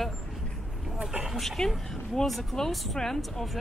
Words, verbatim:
Pushkin was a close friend of the